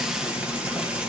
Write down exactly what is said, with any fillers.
(no speech)